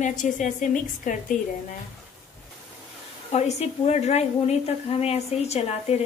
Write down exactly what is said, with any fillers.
अच्छे से ऐसे मिक्स करते ही रहना है और इसे पूरा ड्राई होने तक हमें ऐसे ही चलाते रहना